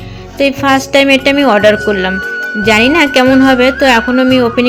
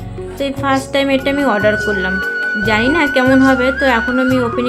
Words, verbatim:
তো এই first time এটা আমি অর্ডার করলাম, জানি না কেমন হবে। তো এখন আমি ওপেনিং